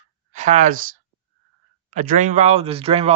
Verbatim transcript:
has a drain valve. This drain valve